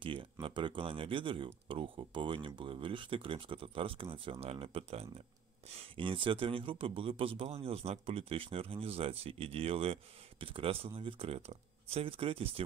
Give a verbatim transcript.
які, на переконання лідерів руху, повинні були вирішити кримсько-татарське національне питання. Ініціативні групи були позбавлені ознак політичної організації і діяли підкреслено відкрито. Ця відкритість